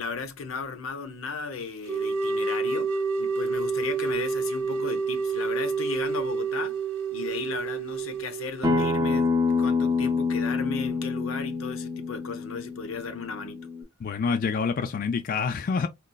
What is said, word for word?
La verdad es que no he armado nada de, de itinerario y pues me gustaría que me des así un poco de tips. La verdad estoy llegando a Bogotá y de ahí la verdad no sé qué hacer, dónde irme, cuánto tiempo quedarme, en qué lugar y todo ese tipo de cosas. No sé si podrías darme una manito. Bueno, ha llegado la persona indicada